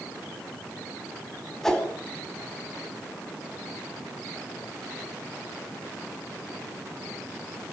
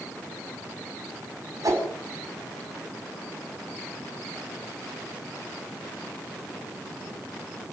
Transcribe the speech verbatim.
(no speech)